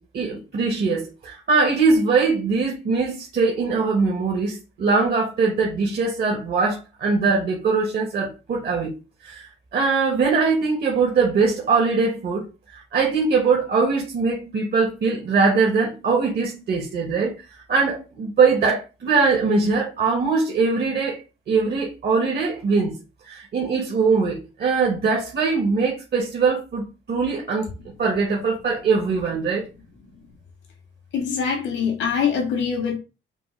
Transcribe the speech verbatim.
i- precious. Uh, it is why these meals stay in our memories long after the dishes are washed and the decorations are put away. Uh, when I think about the best holiday food, I think about how it's make people feel rather than how it is tasted, right? And by that uh, measure, almost every day, every holiday wins in its own way. Uh, that's why makes festival food truly unforgettable for everyone, right? Exactly, I agree with